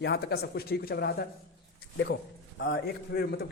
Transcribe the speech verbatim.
यहाँ तक का सब कुछ ठीक चल रहा था। देखो एक फिर मतलब